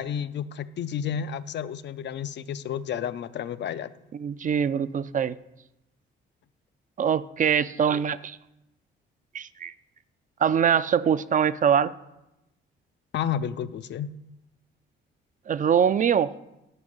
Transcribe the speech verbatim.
सारी जो खट्टी चीजें हैं अक्सर उसमें विटामिन सी के स्रोत ज्यादा मात्रा में पाए जाते हैं। जी बिल्कुल सही। ओके, तो मैं अब मैं आपसे पूछता हूँ एक सवाल। हाँ हाँ बिल्कुल पूछिए। रोमियो